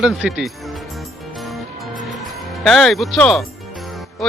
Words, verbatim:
City. এই বুঝছো